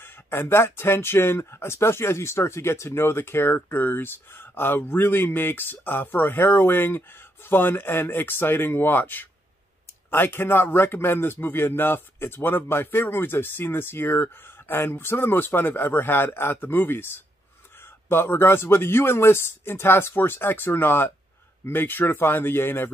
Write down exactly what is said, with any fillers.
And that tension, especially as you start to get to know the characters, uh, really makes uh, for a harrowing, fun, and exciting watch. I cannot recommend this movie enough. It's one of my favorite movies I've seen this year, and some of the most fun I've ever had at the movies. But regardless of whether you enlist in Task Force X or not, make sure to find the Yay in every